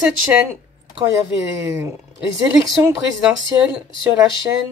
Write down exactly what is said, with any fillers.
cette chaîne, quand il y avait les élections présidentielles sur la chaîne,